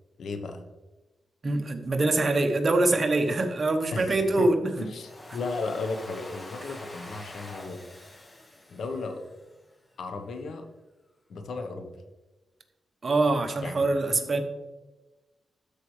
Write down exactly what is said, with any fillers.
ليه بقى؟ مم، مدينة ساحلية، دولة ساحلية. مش محتاج تقول. لا لا، بكر بكر أنا كده خمنتها عشان هي دولة عربية بطابع أوروبي. اه، عشان حوار يعني الأسبان.